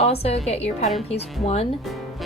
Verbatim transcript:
Also get your pattern piece one